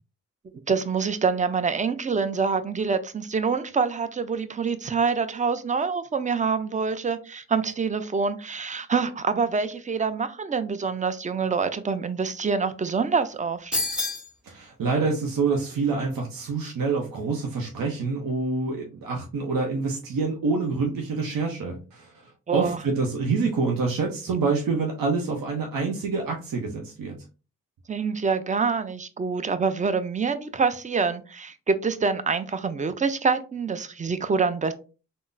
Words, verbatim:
Das muss ich dann ja meiner Enkelin sagen, die letztens den Unfall hatte, wo die Polizei da tausend Euro von mir haben wollte am Telefon. Ha, aber welche Fehler machen denn besonders junge Leute beim Investieren auch besonders oft? Leider ist es so, dass viele einfach zu schnell auf große Versprechen o achten oder investieren ohne gründliche Recherche. Oft Oh, wird das Risiko unterschätzt, zum Beispiel wenn alles auf eine einzige Aktie gesetzt wird. klingt ja gar nicht gut, aber würde mir nie passieren. Gibt es denn einfache Möglichkeiten, das Risiko dann besser